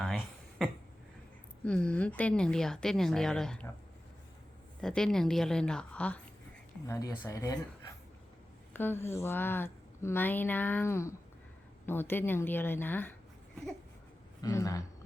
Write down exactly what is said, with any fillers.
อายอืมเต้นอย่างเดียวเต้นอย่างเดียวเลยครับจะเต้นอย่างเดียวเลยเหรอนาเดียใส่เต้นก็คือว่าไม่นั่งหนูเต้นอย่างเดียวเลยนะอืม